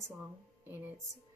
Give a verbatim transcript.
long, and it's